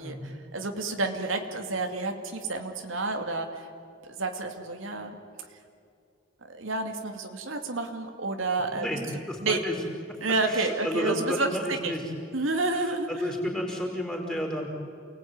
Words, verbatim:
Wie? Also, bist du dann direkt sehr reaktiv, sehr emotional oder sagst du erst mal so: „Ja, äh, ja, nächstes Mal versuche ich's schneller zu machen“, oder, äh, bist du Ne, das ne? nicht. Ja, okay, Also, okay, das also, du bist das wirklich mache ich picky. nicht. Also, ich bin dann schon jemand, der dann